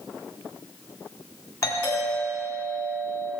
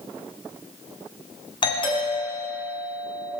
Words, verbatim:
(no speech)